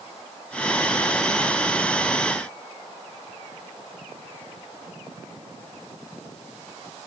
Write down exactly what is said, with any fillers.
(no speech)